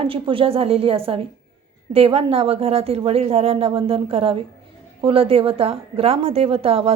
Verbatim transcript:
देवांची पूजा झालेली असावी. देवांना व घरातील वडीलधाऱ्यांना वंदन करावे. कुलदेवता, ग्रामदेवता,